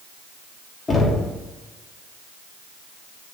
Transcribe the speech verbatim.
(no speech)